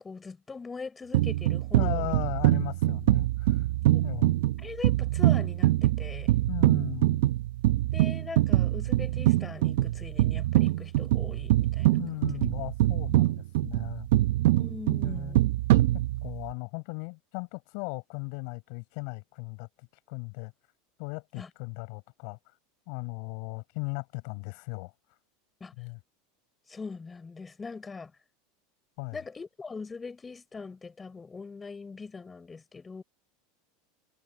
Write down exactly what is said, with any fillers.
こうずっと燃え続けてる炎ああ、ありますよね。あれがやっぱツアーになってて、うん、でなんかウズベキスタンに行くついでにやっぱり行く人が多いみたいな感じで、うん、あそうなんですね。うん、結構あの本当にちゃんとツアーを組んでないといけない国だって聞くんで、どうやって行くんだろうとか、あのー気になってたんですよ。あ、ね、そうなんです。なんか、はなんい。か今はウズベキスタンって多分オンラインビザなんですけど、